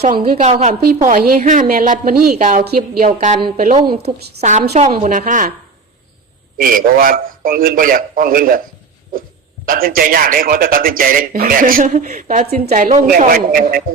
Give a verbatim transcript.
ช่องคือเก่าค่ะพี่พ่อเฮห้าแม่รัดวันนี้ก็เอาคลิปเดียวกันไปลงทุกสามช่องบุญนะคะนี่เพราะว่าต้องอื่นบ่อยากต้องอื่นกันตัดสินใจยากเลยเขาจะตัดสินใจได้ตรงนี้ตัดสินใจลงช่อง